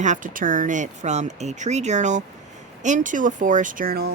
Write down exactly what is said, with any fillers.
I have to turn it from a tree journal into a forest journal.